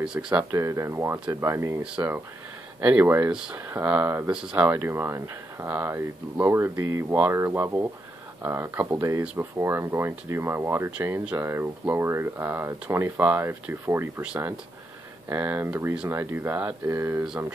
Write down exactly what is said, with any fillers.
is accepted and wanted by me. So anyways, uh, this is how I do mine. Uh, I lower the water level uh, a couple days before I'm going to do my water change. I lower it uh, twenty-five to forty percent, and the reason I do that is I'm